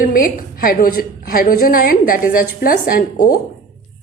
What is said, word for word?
make hydrogen, hydrogen ion, that is H plus, and O